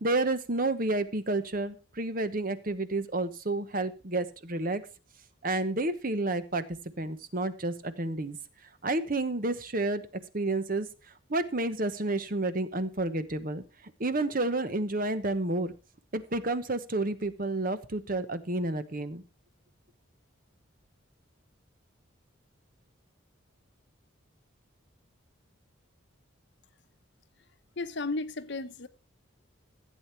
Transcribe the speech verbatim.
There is no V I P culture. Pre wedding activities also help guests relax and they feel like participants, not just attendees. I think this shared experience is what makes destination wedding unforgettable. Even children enjoy them more. It becomes a story people love to tell again and again. Yes, family acceptance